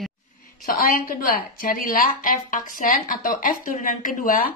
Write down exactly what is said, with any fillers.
Soal yang kedua, carilah f aksen atau f turunan kedua